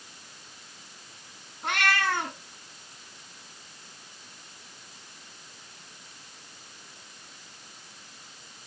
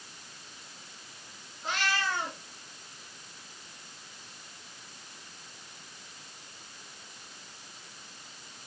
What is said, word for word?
(no speech)